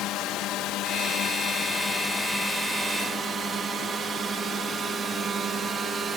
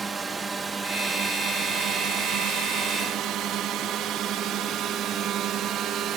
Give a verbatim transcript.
(no speech)